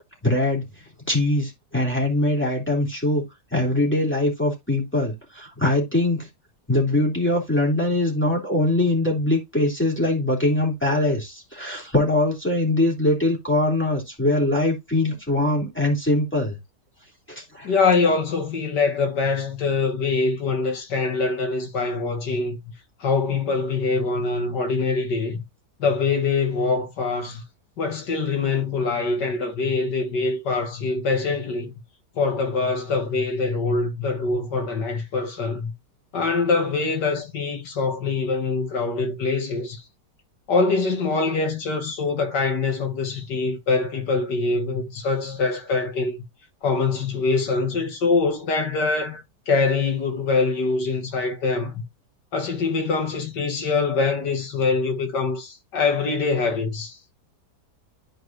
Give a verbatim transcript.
Bread, cheese, and handmade items show everyday life of people. I think the beauty of London is not only in the big places like Buckingham Palace, but also in these little corners where life feels warm and simple. Yeah, I also feel that the best uh, way to understand London is by watching how people behave on an ordinary day. The way they walk fast but still remain polite, and the way they wait parti- patiently for the bus, the way they hold the door for the next person, and the way they speak softly even in crowded places. All these small gestures show the kindness of the city where people behave with such respect in common situations. It shows that they carry good values inside them. A city becomes special when this value becomes everyday habits.